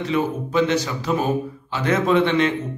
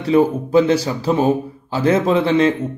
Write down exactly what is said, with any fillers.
ത്തിലോ ഉപ്പന്റെ ശബ്ദമോ അതേപോലെ തന്നെ